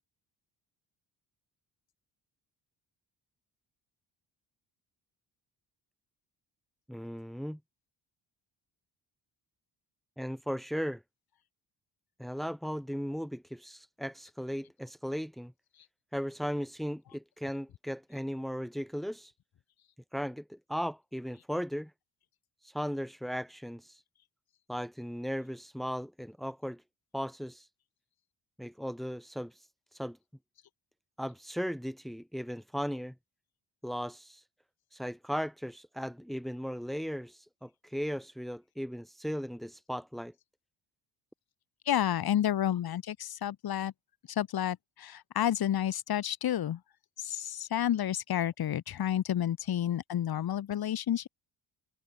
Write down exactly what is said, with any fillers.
Mm, and for sure, I love how the movie keeps escalate escalating. Every time you think it can't get any more ridiculous, you crank it up even further. Sandler's reactions, like the nervous smile and awkward pauses, make all the sub, sub absurdity even funnier. Plus, side characters add even more layers of chaos without even stealing the spotlight. Yeah, and the romantic subplot subplot adds a nice touch too. Sandler's character trying to maintain a normal relationship